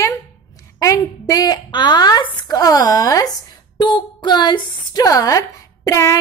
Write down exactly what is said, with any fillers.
and they ask us to construct triangle